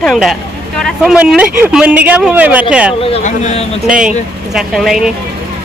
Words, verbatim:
थांदा मोननै मोननै गाहाम होबाय माथो नै जाखांनायनि